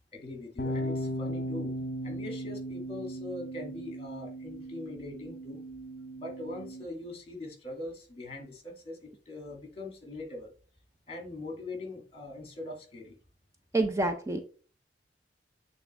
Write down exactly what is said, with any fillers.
Agree with you, and it's funny too. Ambitious people uh, can be uh, intimidating too, but once uh, you see the struggles behind the success, it uh, becomes relatable and motivating uh, instead of scary. Exactly.